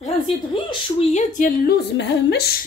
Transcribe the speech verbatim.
غنزيد غير شويه ديال اللوز مهرمش